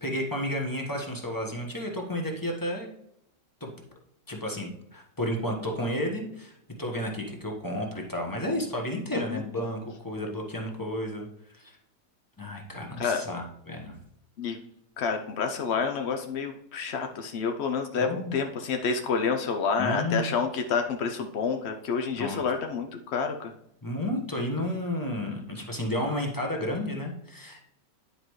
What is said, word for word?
peguei com uma amiga minha que ela tinha um celularzinho antigo e tô com ele aqui até. Tô, tipo assim, por enquanto tô com ele e tô vendo aqui o que, que eu compro e tal. Mas é isso, a vida inteira, né? Uhum. Banco, coisa, bloqueando coisa. Ai, cara, que Cara, saco, velho. e, cara, comprar celular é um negócio meio chato, assim. Eu, pelo menos, levo um tempo, assim, até escolher um celular, até achar um Uhum. que tá com preço bom, cara. Porque hoje em dia o celular Nossa. tá muito caro, cara. Muito, aí não. Tipo assim, deu uma aumentada grande, né?